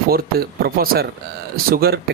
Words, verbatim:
fourth Professor Sugar